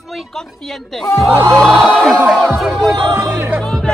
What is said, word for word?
inconsciente.